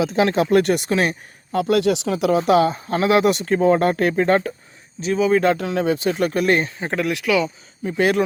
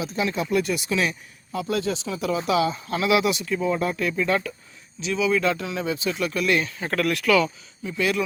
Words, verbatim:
పథకానికి అప్లై చేసుకుని అప్లై చేసుకున్న తర్వాత Annadata Sukhibhava dot AP dot GOV dot in అనే వెబ్సైట్లోకి వెళ్ళి అక్కడ లిస్ట్లో మీ పేర్లు